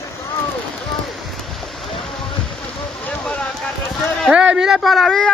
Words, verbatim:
¡Eh, mire para la vía!